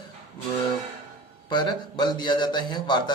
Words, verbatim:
पर बल दिया जाता है वार्ता